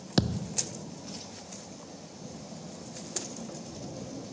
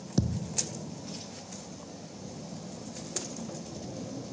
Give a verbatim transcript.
(no speech)